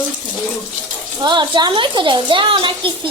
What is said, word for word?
হ্যাঁ, চা নয় করে দেও নাকি